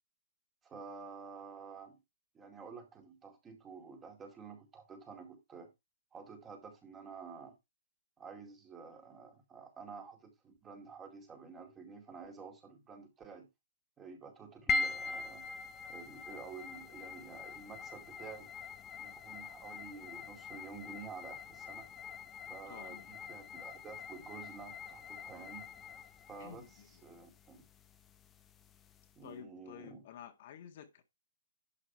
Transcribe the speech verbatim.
ف يعني هقول لك التخطيط والأهداف اللي أنا كنت حاططها. أنا كنت حاطط هدف إن أنا عايز آه، أنا حاطط في البراند حوالي سبعين ألف جنيه، فأنا عايز أوصل البراند بتاعي يبقى توتال أو ال- يعني المكسب بتاعي يكون حوالي نص مليون جنيه على آخر السنة. اه. فدي كانت الأهداف والجولز اللي أنا كنت حاططها يعني. فبس آه، طيب طيب يعني انا عايزك